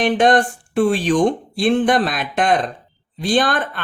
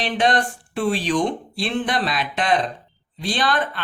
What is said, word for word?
reminders to you in the matter. We are